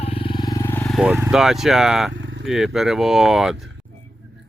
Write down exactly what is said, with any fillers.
Подача і перевод.